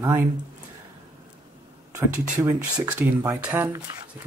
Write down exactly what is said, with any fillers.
nine, twenty-two inch sixteen by ten.